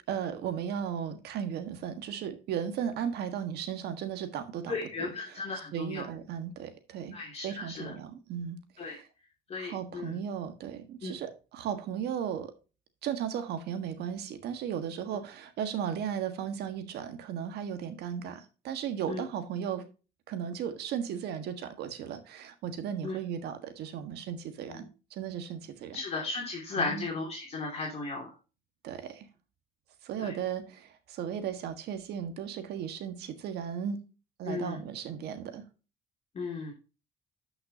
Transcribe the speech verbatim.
呃，我们要看缘分，就是缘分安排到你身上，真的是挡都挡对，不住，缘分真的很随遇重要。而安，对对，对，非是的是的，常重要。嗯，对，所好以嗯，朋友，对，其嗯，实好朋友正常做好朋友没关系，但是有的时候要是往恋爱的方向一转，可能还有点尴尬。但是有的嗯，好朋友可能就顺其自然就转过去了，我觉得你会嗯，遇到的，就是我们顺其自然，真的是顺其自然。是的，顺其自然这个嗯。东西真的太重要了。对，所有对，的所谓的小确幸都是可以顺其自然来到我嗯，们身边的。嗯。